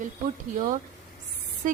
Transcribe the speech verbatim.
will put here